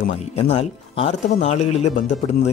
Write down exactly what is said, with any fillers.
മായി എന്നാൽ ആർത്തവ നാളുകളിൽ ബന്ധപ്പെടുന്നതിന്